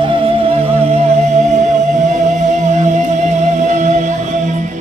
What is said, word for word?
(no speech)